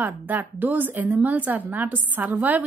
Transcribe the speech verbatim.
that those animals are not surviving